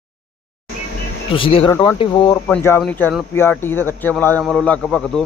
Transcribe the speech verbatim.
ਤੁਸੀਂ ਦੇਖ ਰਹੇ ਹੋ ਚੌਬੀ Punjab news channel. P R T ਦੇ ਕੱਚੇ ਮੁਲਾਜ਼ਮ ਵੱਲੋਂ ਲਗਭਗ ਦੋ